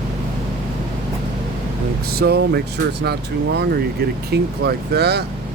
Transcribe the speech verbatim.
Like so. Make sure it's not too long or you get a kink like that.